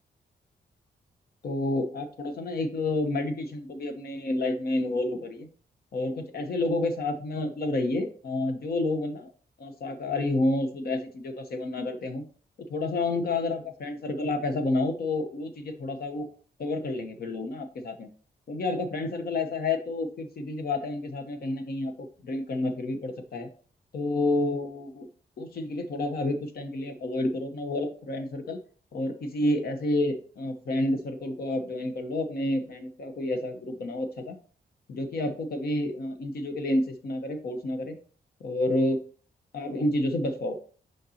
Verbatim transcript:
तो आप थोड़ा सा ना एक मेडिटेशन को भी अपनी लाइफ में इन्वॉल्व करिए, और कुछ ऐसे लोगों के साथ में मतलब रहिए अ, जो लोग ना अ, शाकाहारी हों, शुद्ध ऐसी चीज़ों का सेवन ना करते हों। तो थोड़ा सा उनका, अगर आपका फ्रेंड सर्कल आप ऐसा बनाओ तो वो चीज़ें थोड़ा सा वो कवर कर लेंगे फिर लोग ना आपके साथ में, क्योंकि आपका फ्रेंड सर्कल ऐसा है तो फिर सीधी सी बात है, उनके साथ में कहीं ना कहीं आपको ड्रिंक करना फिर भी पड़ सकता है। तो उस चीज़ के लिए थोड़ा सा अभी कुछ टाइम के लिए अवॉइड करो अपना वो वाला फ्रेंड सर्कल, और किसी ऐसे फ्रेंड सर्कल को आप ज्वाइन कर लो, अपने फ्रेंड्स का कोई ऐसा ग्रुप बनाओ अच्छा सा, जो कि आपको कभी अ, इन चीज़ों के लिए इंसिस्ट ना करे, फोर्स ना करे, और आप इन चीज़ों से बच पाओ।